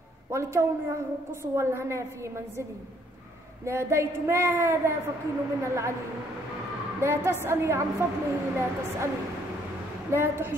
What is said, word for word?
ولكوني يرقص والهنا في منزلي ناديت ما هذا فقيل من العلي لا تسألي عن فضله لا تسألي لا تحجبي